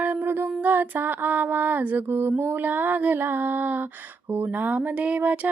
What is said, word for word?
मृदुंगाचा आवाज घुमू लागला. हो नामदेवाच्या